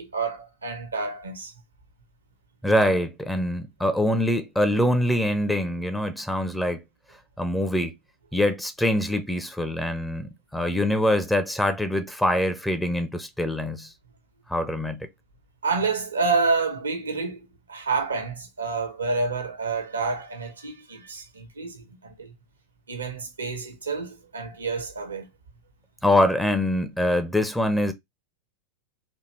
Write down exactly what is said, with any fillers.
or and darkness. Right, and a only a lonely ending. You know, it sounds like a movie, yet strangely peaceful, and a universe that started with fire fading into stillness. How dramatic! Unless a big rip happens uh, wherever a dark energy keeps increasing until even space itself and tears away. Or and uh, this one is